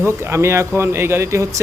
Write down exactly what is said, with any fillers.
হোক আমি এখন এই গাড়িটি হচ্ছে